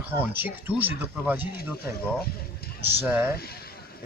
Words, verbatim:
Chąci, którzy doprowadzili do tego, że